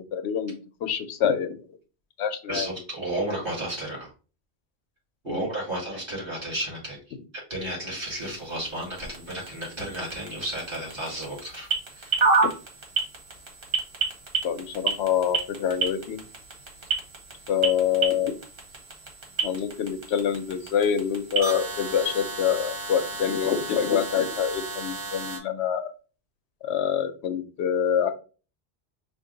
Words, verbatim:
تقريبا بتخش في ساقية ملهاش نهاية. بالظبط، وعمرك ما هتعرف ترجع، وعمرك ما هتعرف ترجع تعيش هنا تاني. الدنيا هتلف تلف وغصب عنك هتجبرك انك ترجع تاني، وساعتها هتتعذب اكتر. طب بصراحة فكرة عجبتني. ف ممكن نتكلم في ازاي ان انت تبدأ شركة في وقت تاني، واحكي لك بقى ساعتها ايه كان المكان اللي انا آه كنت